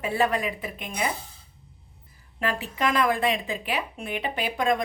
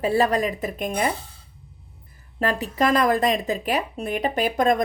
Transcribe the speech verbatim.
வெள்ளை அவல் எடுத்திருக்கேங்க. நான் திக்கான அவல் தான் எடுத்திருக்கேன். உங்கள்கிட்ட பேப்பர் அவல்